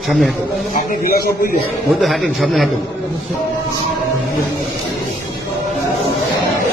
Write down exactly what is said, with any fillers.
সামনে হাঁটেন, আপনার ভিলা সব বুঝে ওই তো হাঁটেন, সামনে হাঁটেন।